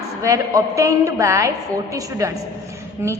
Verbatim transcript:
were obtained by forty students.